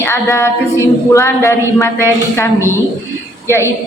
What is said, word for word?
Ada kesimpulan dari materi kami, yaitu